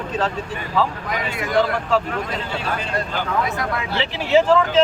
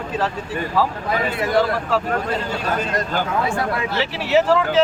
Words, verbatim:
की राजनीति हम किसी धर्म का विरोध नहीं, लेकिन ये जरूर